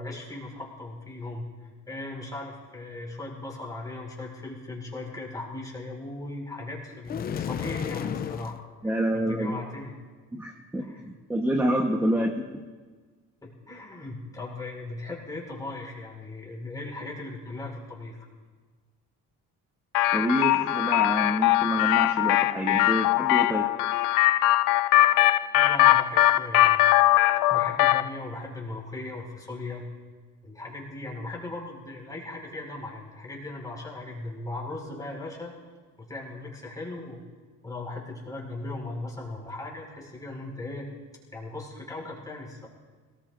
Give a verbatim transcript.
مبقاش فيه بتحطهم فيهم آه مش عارف آه شوية بصل عليهم، شوية فلفل، شوية كده تحبيشة، يا ابوي حاجات في الطبيعي يعني بصراحة. لا لا انت لا لا جوعتني. فضلنا هنطبخ دلوقتي. طب بتحب ايه طبايخ؟ يعني ايه الحاجات اللي بتملها في الطبيخ؟ طبيخ لا ممكن ما نجمعش دلوقتي حاجة. انت بتحب ايه طيب؟ انا بحب بحب البامية وبحب الملوخية والفاصوليا، الحاجات دي يعني. وبحب برضه الد- اي حاجة فيها دمعة، يعني الحاجات دي انا بعشقها جدا. مع الرز بقى يا باشا، وتعمل ميكس حلو، ولو حتة فراخ جنبهم ولا مثلا ولا حاجة، تحس كده ان انت ايه يعني، بص في كوكب تاني الصراحة.